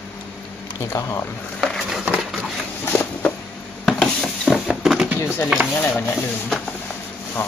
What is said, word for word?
นี่ก็หอมยูเซลินนี่อะไรวันนี้ลืมหอม